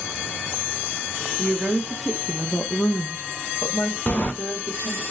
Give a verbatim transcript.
You're very particular about the room, but my friend there became